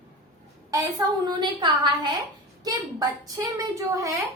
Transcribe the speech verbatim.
ऐसा उन्होंने कहा है कि बच्चे में जो है